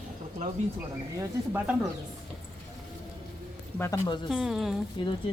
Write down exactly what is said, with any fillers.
love beans కూడా ఇవి వచ్చేసి బటన్ రోజెస్ బటన్ రోజెస్ ఇది వచ్చేసి